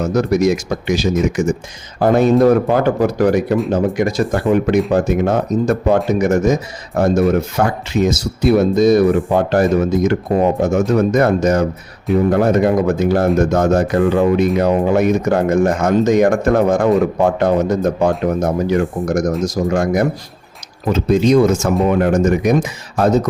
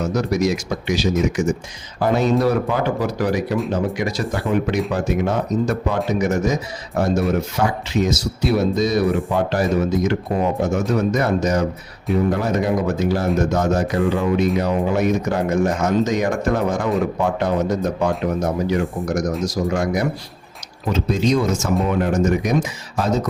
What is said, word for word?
வந்து ஒரு பெரிய எக்ஸ்பெக்டேஷன் இருக்குது. ஆனால் இந்த ஒரு பாட்டை பொறுத்த வரைக்கும் நமக்கு கிடைச்ச தகவல் படி பார்த்தீங்கன்னா இந்த பாட்டுங்கிறது அந்த ஒரு ஃபேக்ட்ரியை சுற்றி வந்து ஒரு பாட்டாக இது வந்து இருக்கும். அதாவது வந்து அந்த இவங்கெல்லாம் இருக்காங்க பார்த்தீங்களா, அந்த தாதாக்கள் ரவுடிங்க அவங்கெல்லாம் இருக்கிறாங்கல்ல, அந்த இடத்துல வர ஒரு பாட்டாக வந்து இந்த பாட்டு வந்து அமைஞ்சிருக்குங்கிறத வந்து சொல்கிறாங்க. ஒரு பெரிய ஒரு சம்பவம் நடந்திருக்கு. அதுக்கு